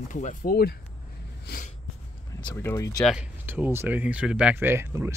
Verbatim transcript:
Pull that forward. And so we've got all your jack, tools, everything through the back there. A little bit